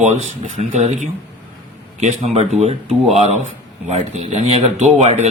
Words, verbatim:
Balls different colour की हो। Case number two है to are of white colour, यानी अगर दो व्हाइट